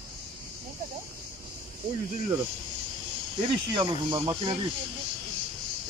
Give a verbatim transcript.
Ne kadar? O yüz elli lira. El işi yalnız bunlar, makine değil.